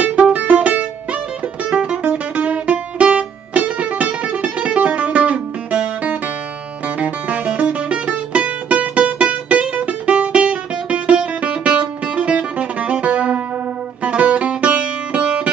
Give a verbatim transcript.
(no speech)